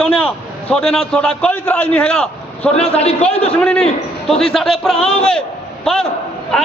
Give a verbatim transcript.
ਤੁਹਾਡੇ ਨਾਲ ਤੁਹਾਡਾ ਕੋਈ ਇਤਰਾਜ਼ ਨਹੀਂ ਹੈਗਾ, ਤੁਹਾਡੇ ਨਾਲ ਸਾਡੀ ਕੋਈ ਦੁਸ਼ਮਣੀ ਨਹੀਂ, ਤੁਸੀਂ ਸਾਡੇ ਭਰਾ ਹੋਗੇ। ਪਰ